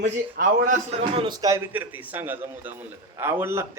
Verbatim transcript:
म्हणजे आवड असला का माणूस काय बी करते, सांगायचा मुद्दा म्हणलं तर आवड लागते.